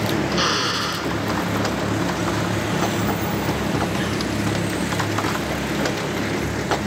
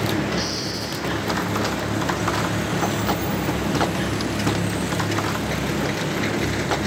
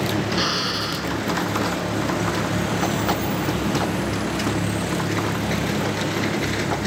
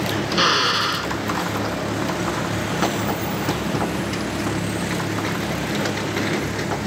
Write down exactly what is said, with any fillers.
(no speech)